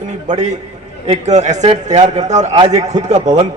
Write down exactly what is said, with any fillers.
बड़ी एक एसेट तैयार करता है और आज एक खुद का भवन